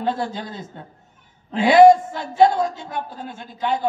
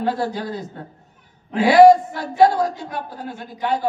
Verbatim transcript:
जग दिसतं. पण हे सज्जन वृत्ती प्राप्त करण्यासाठी काय